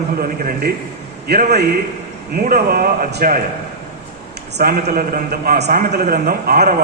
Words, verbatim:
లోనికి రండి. ఇరవై మూడవ అధ్యాయం సామెతల గ్రంథం సామెతల గ్రంథం ఆరవ